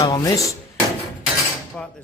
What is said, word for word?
on this.